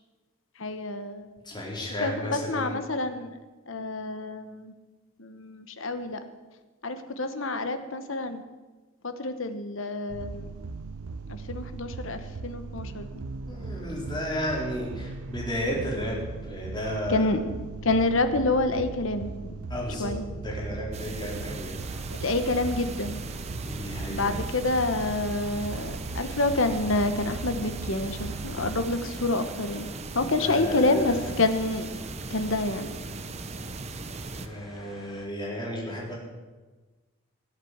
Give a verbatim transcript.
حاجة تعيش كنت حياة بسمع مثلا. مثلا آم، مش قوي لأ. عارف كنت بسمع راب مثلا فترة ال ألفين وحداشر ألفين واتناشر دي. بس ده يعني بدايات الراب ده. كان كان الراب اللي هو لأي كلام اه بالظبط، شوية، ده كان راب اي كلام قوي يعني. أي كلام جدا. دي بعد حقيقة. كده عارف لو كان كان أحمد مكي، يعني عشان أقرب لك الصورة أكتر، يعني هو كانش أي كلام بس آه كان كان ده يعني. آه يعني انا مش بحب